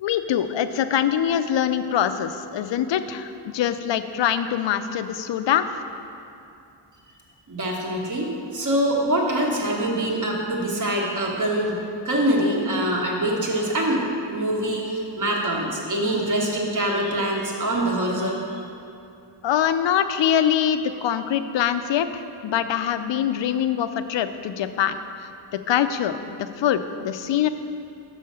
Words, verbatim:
Me too. It's a continuous learning process, isn't it? Just like trying to master the soda. Definitely. So, what else have you been up to beside uh, cul- culinary uh, adventures and movie marathons? Any interesting travel plans on the horizon? Uh, not really the concrete plans yet, but I have been dreaming of a trip to Japan. The culture, the food, the scenery.